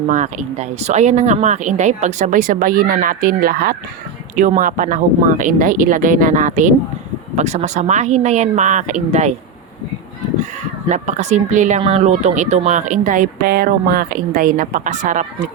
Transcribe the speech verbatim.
mga kainday. So ayan na nga mga kainday, pagsabay-sabayin na natin lahat yung mga panahog mga kainday, ilagay na natin. Pagsamasamahin na yan mga kainday. Napakasimple lang ng lutong ito mga kainday, pero mga kainday, napakasarap nito.